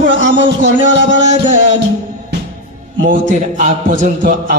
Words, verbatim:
আমল করনে वाला বানায় দেন, মৌতের আগ পর্যন্ত